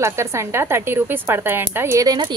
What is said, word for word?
లక్కర్స్ అంట thirty rupees పడతాయంట. ఏదైనా